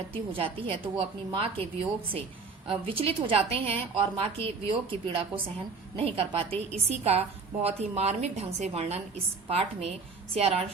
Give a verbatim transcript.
मृत्यु हो जाती है तो वो अपनी माँ के वियोग से विचलित हो जाते हैं और माँ की वियोग की पीड़ा को सहन नहीं कर पाते। इसी का बहुत ही मार्मिक ढंग से वर्णन इस पाठ में सियाराम